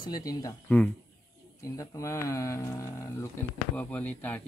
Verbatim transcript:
ছিলে তিনটা তিনটা তোমাৰ লোকেল কুকুৰা পোৱালি টাৰ্কি